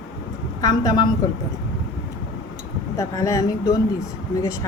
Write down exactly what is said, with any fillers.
काम तमाम करतात. आता फाल्यां आनीक दोन दीस मागीर